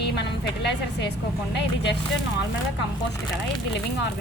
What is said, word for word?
మనం ఫెర్టిలైజర్స్ వేసుకోకుండా ఇది జస్ట్ నార్మల్గా కంపోస్ట్ కదా, ఇది లివింగ్ ఆర్గానిజం